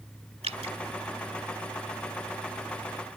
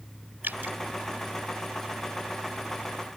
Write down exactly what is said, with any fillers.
(no speech)